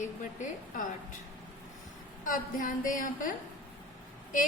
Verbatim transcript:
एक बटे आठ। अब ध्यान दें यहाँ पर